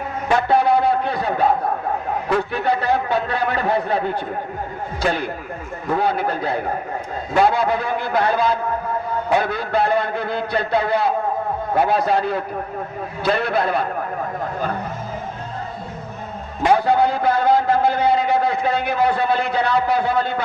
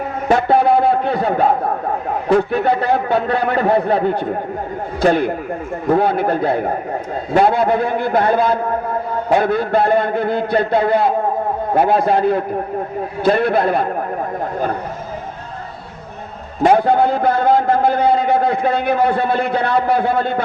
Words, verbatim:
पट्टा बाबा केशव का कुश्ती का टाइम पंद्रह मिनट फैसला बीच में। चलिए धुआं निकल जाएगा। बाबा बजरंगी पहलवान और वीर पहलवान के बीच चलता हुआ घमासानी होती। चलिए पहलवान मौसम अली पहलवान दंगल में आने का कष्ट करेंगे। मौसम अली जनाब मौसम अली